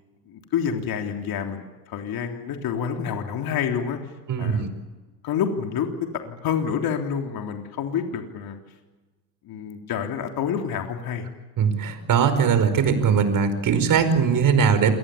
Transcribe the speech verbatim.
Cứ dần dà, dần dà mình thời gian nó trôi qua lúc nào mình hổng hay luôn á. Và Ừm. có lúc mình lướt tới tận hơn nửa đêm luôn mà mình không biết được là, ừm, trời nó đã tối lúc nào không hay. Ừm, đó, cho nên là cái việc mà mình, à, kiểm soát như thế nào để